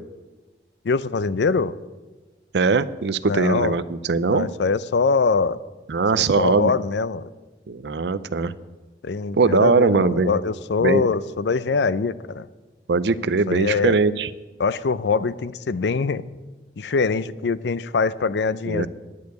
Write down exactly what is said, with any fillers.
E eu sou fazendeiro? É? Não escuta aí um negócio Não, disso aí, não, não? isso aí é só, Ah, isso aí é só só hobby hobby. mesmo. Ah, tá. Tem Pô, da grana hora, mano. nenhuma. Bem, Eu bem, sou, sou da engenharia, cara. pode crer, Isso aí bem é. diferente. Eu acho que o hobby tem que ser bem diferente do que o que a gente faz para ganhar dinheiro.